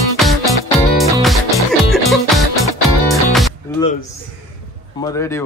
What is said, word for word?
Los. I'm ready.